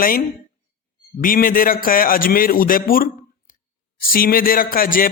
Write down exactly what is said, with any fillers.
line, B में दे रखा है अजमेर उदयपुर, सी में दे रखा है जयपुर